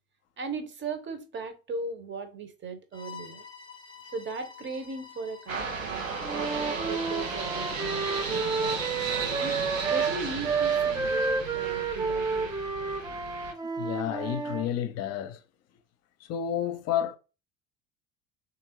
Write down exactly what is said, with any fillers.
And it circles back to what we said earlier. So that craving for a connection, it doesn't need to see you uh, to love you. Yeah, it really does. So for